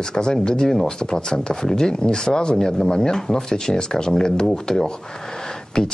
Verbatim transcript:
Сказать, до девяноста процентов людей не сразу, не одномоментно, но в течение, скажем, лет двух-трех